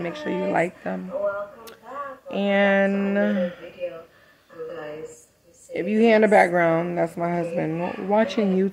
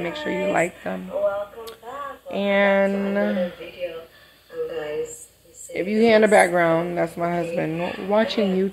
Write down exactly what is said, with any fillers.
Make sure you like them. And if you hear in the background, that's my husband watching YouTube.